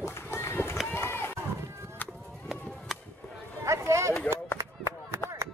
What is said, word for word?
That's it. There you go.